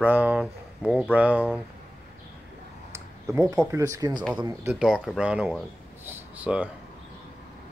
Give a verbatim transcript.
Brown, more brown. The more popular skins are the, the darker browner ones. So